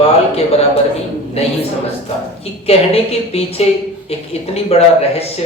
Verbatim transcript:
बाल के बराबर भी नहीं समझता। कि कहने के पीछे एक इतनी बड़ा रहस्य